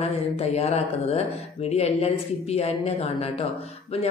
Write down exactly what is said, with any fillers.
ഞാൻ തയ്യാറാക്കുന്നത്. വീഡിയോ എല്ലാവരും സ്കിപ്പ് ചെയ്യാൻ തന്നെ കാണണം കേട്ടോ. അപ്പോൾ